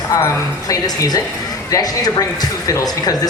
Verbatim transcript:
um, play this music, they actually need to bring two fiddles because this